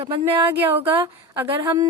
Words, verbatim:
समझ में आ गया होगा। अगर हम